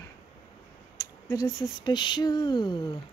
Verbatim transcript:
There is a special